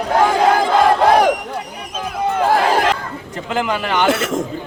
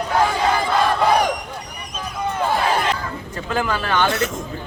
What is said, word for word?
చెప్పలేము అన్న ఆల్రెడీ